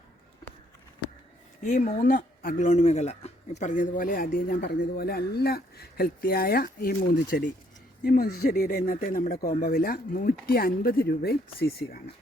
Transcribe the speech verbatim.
ഈ മൂന്ന് അഗ്ലോണിമകൾ ഈ പറഞ്ഞതുപോലെ ആദ്യം ഞാൻ പറഞ്ഞതുപോലെ നല്ല ഹെൽത്തിയായ ഈ മൂന്ന് ചെടി ഈ മൂന്ന് ചെടിയുടെ ഇന്നത്തെ നമ്മുടെ കോംബോ വില നൂറ്റി അൻപത് രൂപയും സി സി ആണ്.